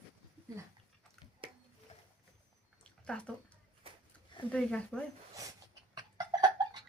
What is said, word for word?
तातो दुई ग्लास भयो